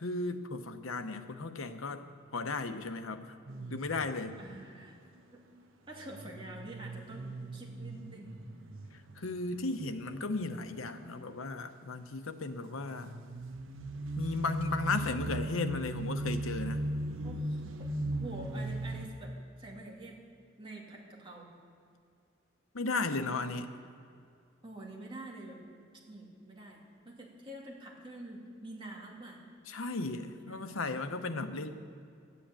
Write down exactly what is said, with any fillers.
คือถั่วฝักยาวเนี่ยคุณข้าวแกงก็พอได้อยู่ใช่ไหมครับหรือไม่ได้เลยถ้าถั่วฝักยาวนี่อาจจะต้องคิดนิดนึงคือที่เห็นมันก็มีหลายอย่างนะแบบว่าบางทีก็เป็นแบบว่ามีบางบางร้านใส่มะเขือเทศมาเลยผมก็เคยเจอนะโอ้โหอันนี้อันนี้แบบใส่มะเขือเทศในผัดกะเพราไม่ได้เลยเนาะอันนี้โอ้อันนี้ไม่ได้เลยไม่ได้มะเขือเทศมันเป็นผักที่มันมีน้ำอ่ะใช่เอามาใส่มันก็เป็นแบบเล่น